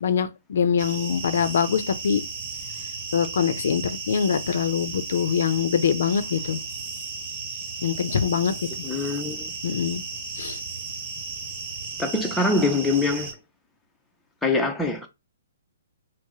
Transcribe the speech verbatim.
banyak game yang pada bagus tapi uh, koneksi internetnya nggak terlalu butuh yang gede banget gitu, yang kencang banget gitu. Hmm. Mm-mm. Tapi sekarang game-game yang kayak apa ya?